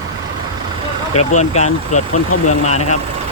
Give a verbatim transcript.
กระบวนการตรวจคนเข้าเมืองมานะครับ